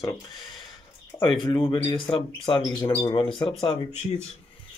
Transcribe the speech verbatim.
يسرب صافي في الاول بان لي يسرب صافي، جينا المهم يسرب صافي مشيت